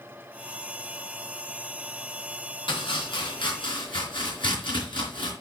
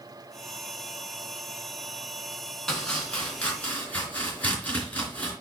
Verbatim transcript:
(no speech)